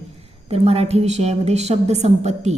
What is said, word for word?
तर मराठी विषयामध्ये शब्द संपत्ती